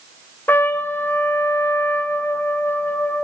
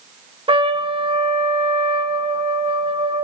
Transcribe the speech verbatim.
(no speech)